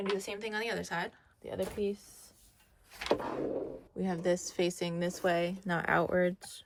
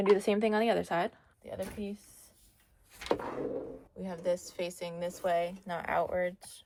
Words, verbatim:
Do the same thing on the other side. The other piece, we have this facing this way, not outwards.